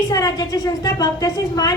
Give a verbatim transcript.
स्वराज्याचे संस्थापक तसेच मान